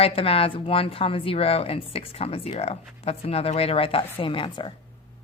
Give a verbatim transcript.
Write them as one comma zero and six comma zero. That's another way to write that same answer.